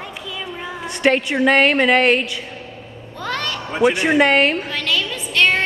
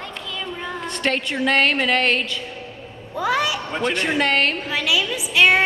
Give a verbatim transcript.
Hi, camera. State your name and age. What? What's, What's your name? your name? My name is Erin.